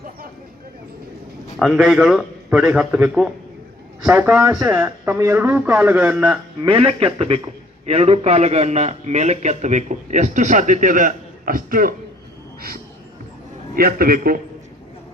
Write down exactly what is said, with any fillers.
ಅಂಗೈಗಳು ತೊಡೆಗೆ ಹತ್ತಬೇಕು. ಸಾವಕಾಶ ತಮ್ಮ ಎರಡೂ ಕಾಲುಗಳನ್ನ ಮೇಲಕ್ಕೆ ಎತ್ತಬೇಕು. ಎರಡೂ ಕಾಲುಗಳನ್ನ ಮೇಲಕ್ಕೆ ಎತ್ತಬೇಕು. ಎಷ್ಟು ಸಾಧ್ಯತೆ ಅದ ಅಷ್ಟು ಎತ್ತಬೇಕು.